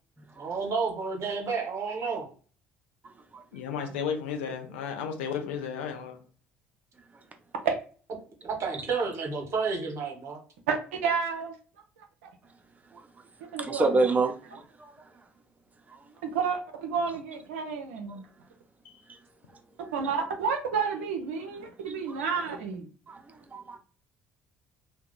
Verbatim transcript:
I don't know, bro. It came back. I don't know. Yeah, I might stay away from his ass. I, I'm gonna stay away from his ass. I ain't gonna. I think Curry may go crazy tonight, bro. Hey, guys. What's up, baby mom? We're going to get Kane and why you gotta be, B? You need to be nice.